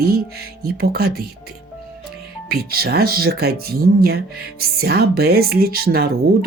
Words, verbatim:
і покадити. Під час же кадіння вся безліч народу